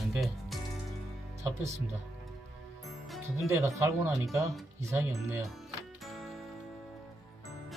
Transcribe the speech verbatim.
게 잡혔습니다. 두 군데 다 갈고 나니까 이상이 없네요.